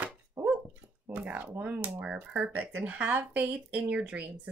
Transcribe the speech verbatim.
Oh, we got one more. Perfect. And have faith in your dreams.